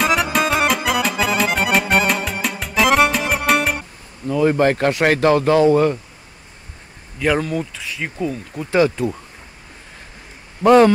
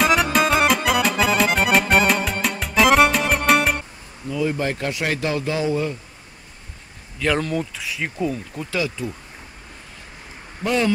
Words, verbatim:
Nu-i bai, că așa-i dau, dau, el mut știi cum, cu tătul. Bă,